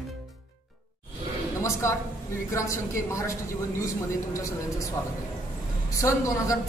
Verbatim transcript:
नमस्कार, मी विक्रांत शंके. महाराष्ट्र जीवन न्यूज मध्ये तुमच्या सगळ्यांचं स्वागत आहे. सन दोन हजार